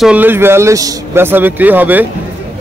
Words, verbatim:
চল্লিশ বিয়াল্লিশ বেচা বিক্রি হবে।